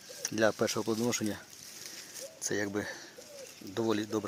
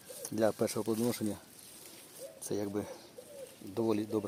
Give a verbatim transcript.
для першого плодоношення це якби доволі добре.